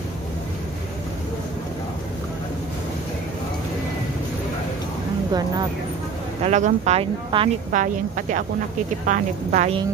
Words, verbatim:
Ang ganap. Talagang panic buying. Pati ako nakikipanic buying